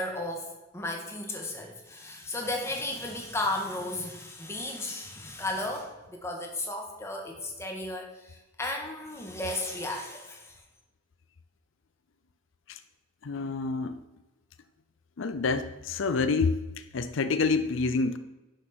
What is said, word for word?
of my future self. So definitely it will be calm rose beige color because it's softer, it's steadier and less reactive. Uh, well, that's a very aesthetically pleasing